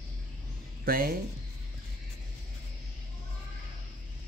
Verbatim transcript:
P